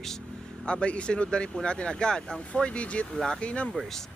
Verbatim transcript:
abay isunod na rin po natin agad ang four digit lucky numbers.